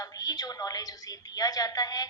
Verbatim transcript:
भी जो नॉलेज उसे दिया जाता है